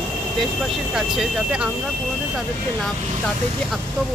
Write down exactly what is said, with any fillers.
দেশবাসীর কাছে, যাতে আমরা কোনোদিন তাদেরকে না তাদের যে আত্মবোধ